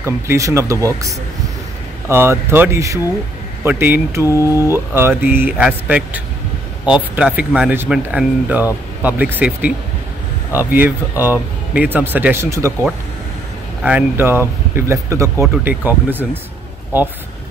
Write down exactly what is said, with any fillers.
completion of the works. Uh, third issue pertained to uh, the aspect of traffic management and uh, public safety. Uh, we have uh, made some suggestions to the court, and uh, we've left to the court to take cognizance of